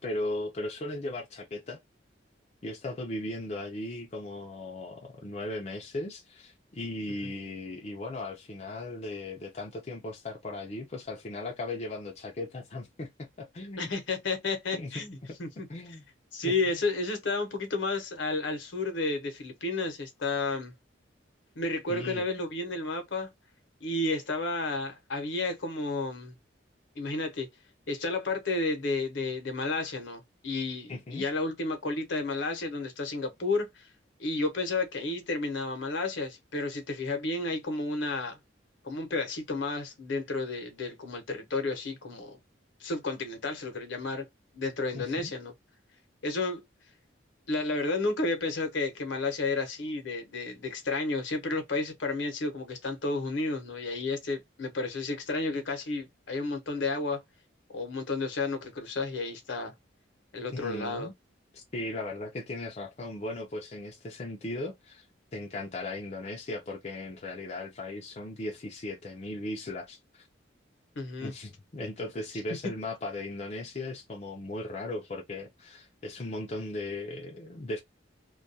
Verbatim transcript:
pero, pero suelen llevar chaqueta. Y he estado viviendo allí como nueve meses Ujú. y, y bueno, al final de, de tanto tiempo estar por allí, pues al final acabé llevando chaqueta también. Sí, eso, eso está un poquito más al, al sur de, de Filipinas. Está, me recuerdo que una Sí, vez lo vi en el mapa y estaba, había como, imagínate, está la parte de, de, de, de Malasia, ¿no? Y, y ujú, ya la última colita de Malasia, donde está Singapur, y yo pensaba que ahí terminaba Malasia, pero si te fijas bien, hay como una, como un pedacito más dentro de, del como el territorio así como subcontinental, se lo quiero llamar, dentro de ujú. Indonesia, ¿no? Eso, la, la verdad, nunca había pensado que, que Malasia era así de, de, de extraño. Siempre los países para mí han sido como que están todos unidos, ¿no? Y ahí este me pareció así extraño que casi hay un montón de agua o un montón de océano que cruzas y ahí está el otro Mm, lado. Sí, la verdad que tienes razón. Bueno, pues en este sentido te encantará Indonesia porque en realidad el país son diecisiete mil islas. Ujú. Entonces, si ves el mapa de Indonesia es como muy raro porque es un montón de,